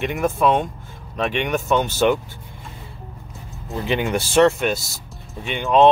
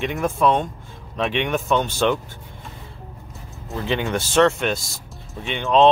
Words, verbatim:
getting the foam, not getting the foam soaked. We're getting the surface, we're getting all